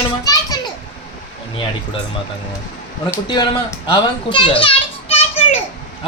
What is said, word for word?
வேணுமா? நீ அடிக்கூடாதுமா தங்கம். உனக்கு குட்டி வேணுமா? அவன் கூட்டுதான்.